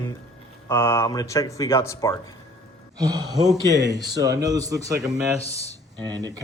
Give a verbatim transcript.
Uh, I'm gonna check if we got spark. Okay, so I know this looks like a mess and it